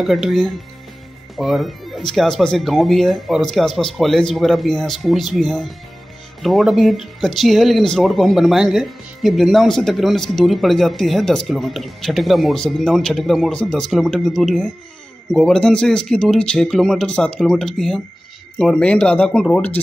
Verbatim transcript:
Cut रही हैं और इसके आसपास एक गांव भी है और उसके आसपास कॉलेज वगैरह भी हैं, स्कूल्स भी हैं। रोड अभी कच्ची है लेकिन इस रोड को हम बनवाएंगे। ये वृंदावन से तकरीबन इसकी दूरी पड़ जाती है दस किलोमीटर। छठिकरा मोड़ से, वृंदावन छठिकरा मोड़ से दस किलोमीटर की दूरी है। गोवर्धन से इसकी दूरी छः किलोमीटर सात किलोमीटर की है और मेन राधाकुंड रोड